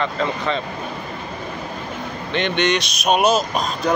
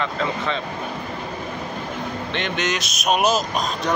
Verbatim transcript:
M Club. Ini di Solo, Jalan